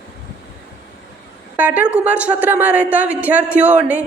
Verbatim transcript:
પાટણ કુમાર છત્રામાં રહેતા વિદ્યાર્થીઓ અને